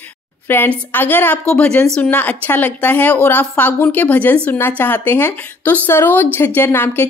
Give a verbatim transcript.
friends, अगर आपको भजन सुनना अच्छा लगता है और आप फागुन के भजन सुनना चाहते हैं तो सरोज झज्जर नाम के